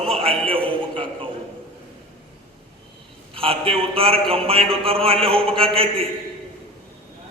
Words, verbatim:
ಅಲ್ಲೇ ಹೋಗ್ಬೇಕಾಗ್ತಾವು. ಖಾತೆ ಉತ್ತಾರ ಕಂಬೈಂಡ್ ಉತ್ತಾರನು ಅಲ್ಲೇ ಹೋಗ್ಬೇಕಾಕೈತಿ.